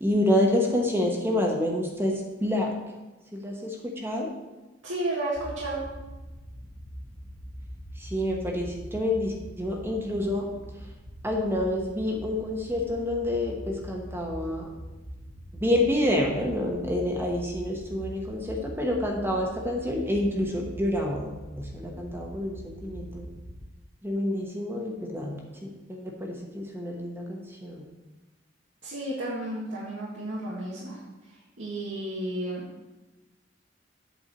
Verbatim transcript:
Y una de las canciones que más me gusta es Black. ¿Sí las has escuchado? Sí, la he escuchado. Sí, me parece tremendísimo. Incluso alguna vez vi un concierto en donde pues cantaba, vi el video, ¿no? No, eh, ahí sí no estuve en el concierto, pero cantaba esta canción e incluso lloraba. O sea, la cantaba con un sentimiento tremendísimo y pues nada, sí, me parece que es una linda canción. Sí, también, también opino lo mismo. Y